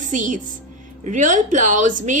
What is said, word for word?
seeds. Real plows may